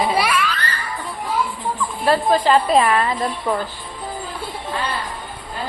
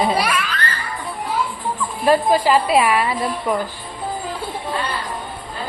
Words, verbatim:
Don't push ate ha. Don't push.